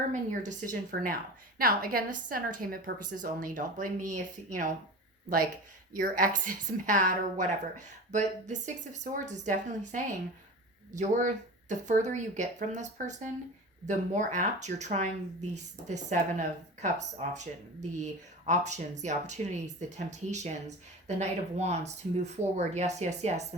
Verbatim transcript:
determine your decision for now. Now, again, this is entertainment purposes only. Don't blame me if, you know, like your ex is mad or whatever. But the Six of Swords is definitely saying you're, the further you get from this person, the more apt you're trying these, the Seven of Cups option, the options, the opportunities, the temptations, the Knight of Wands to move forward. Yes, yes, yes.